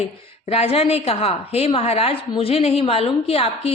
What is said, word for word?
राजा ने कहा, हे महाराज, मुझे नहीं मालूम कि आपकी